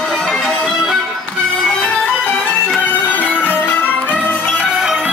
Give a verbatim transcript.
(no speech)